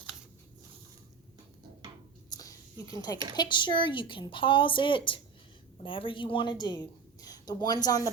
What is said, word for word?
You can take a picture, you can pause it, whatever you want to do. The ones on the